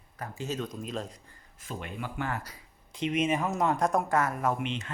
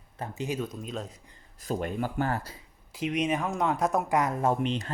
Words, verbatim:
ตามที่ให้ดูตรงนี้เลยสวยมากๆทีวีในห้องนอนถ้าต้องการเรามี